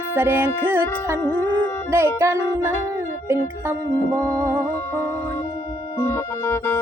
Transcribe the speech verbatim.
แสดงคือฉันได้กันมาเป็นคำมอน